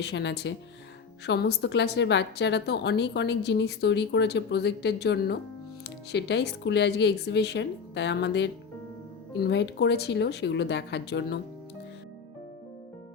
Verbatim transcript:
আছে। সমস্ত ক্লাসের বাচ্চারা তো অনেক অনেক জিনিস তৈরি করেছে প্রজেক্টের জন্য, সেটাই স্কুলে আজকে এক্সিবিশন, তাই আমাদের ইনভাইট করেছিল সেগুলো দেখার জন্য।